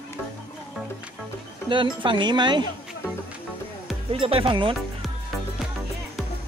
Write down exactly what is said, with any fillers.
เดินฝั่งนี้ไหมหรือจะไปฝั่งนู้น